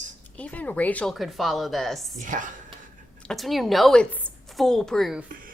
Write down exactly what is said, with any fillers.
Even Rachel could follow this. Yeah. That's when you know it's foolproof.